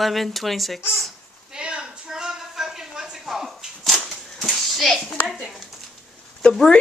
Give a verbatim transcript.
eleven twenty-six. Damn, turn on the fucking, what's it called? Shit. Connecting. The bridge.